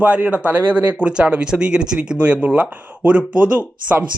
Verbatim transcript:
ഭാര്യയുടെ തലവേദനയെക്കുറിച്ചാണ് വിശദീകരിച്ചിരിക്കുന്നത് എന്നുള്ള ഒരു പൊതു സംശയം